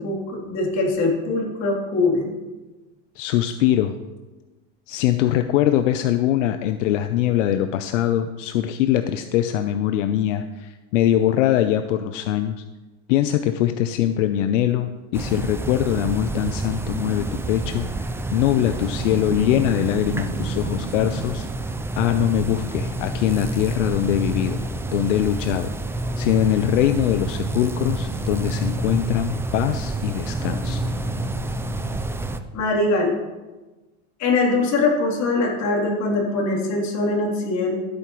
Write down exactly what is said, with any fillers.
de que el ser pulcro cubre. Suspiro. Si en tu recuerdo ves alguna entre las nieblas de lo pasado surgir la tristeza memoria mía, medio borrada ya por los años, piensa que fuiste siempre mi anhelo, y si el recuerdo de amor tan santo mueve tu pecho, nubla tu cielo, llena de lágrimas tus ojos garzos, ah, no me busque aquí en la tierra donde he vivido, donde he luchado, sino en el reino de los sepulcros, donde se encuentran paz y descanso. Madrigal. En el dulce reposo de la tarde, cuando al ponerse el sol en occidente,